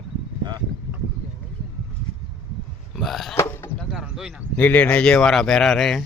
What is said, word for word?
નીલે ને જે વાળા પહેરા રે